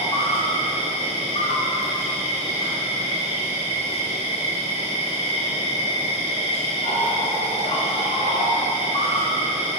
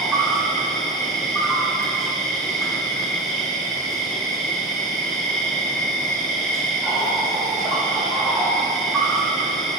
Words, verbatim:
(no speech)